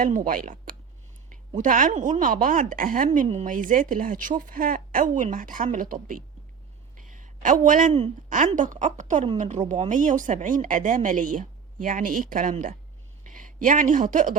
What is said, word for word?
موبايلك. وتعالوا نقول مع بعض اهم المميزات اللي هتشوفها اول ما هتحمل التطبيق. اولا عندك اكتر من أربعمية وسبعين اداة مالية. يعني ايه الكلام ده؟ يعني هتقدر